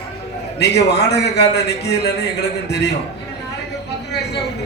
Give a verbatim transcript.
நீங்க வாடகை காலில் நிக்கலன்னு எங்களுக்கும் தெரியும்.